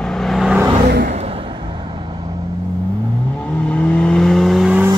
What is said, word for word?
(no speech)